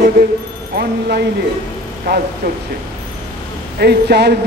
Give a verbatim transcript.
অনলাইনে কাজ চলছে। এই চার